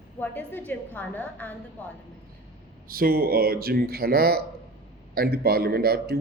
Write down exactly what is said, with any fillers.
What is the Gymkhana and the Parliament? So, uh, Gymkhana and the Parliament are two